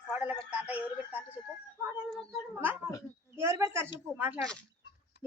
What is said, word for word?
కోడలు పెడతా అంటే ఎవరు పెడతా అంటే చెప్పు ఎవరు పెడతారు చెప్పు మాట్లాడు